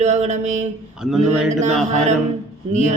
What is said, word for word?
ആകണമേ. അന്നു വേണ്ടുന്ന ആഹാരം നീ